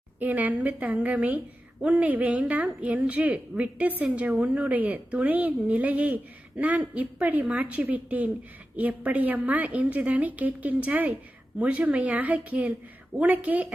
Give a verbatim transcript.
என் அன்பு தங்கமே, உன்னை வேண்டாம் என்று விட்டு சென்ற உன்னுடைய துணையின் நிலையை நான் இப்படி மாற்றிவிட்டேன். எப்படி அம்மா என்று தானே கேட்கின்றாய்? முழுமையாக கேள். உனக்கே